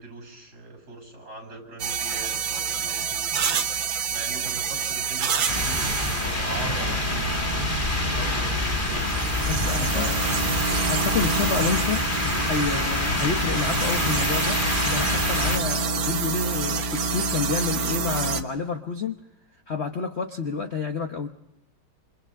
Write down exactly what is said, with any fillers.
مديلوش فرصة عند البرايم مع انه كان بيخسر الدنيا. اعتقد تشافي الونسو هيفرق معاكم قوي في الموضوع ده. ده حتى معايا فيديو ليه كتير كان بيعمل ايه مع مع ليفركوزن، هبعته لك واتس دلوقتي هيعجبك قوي.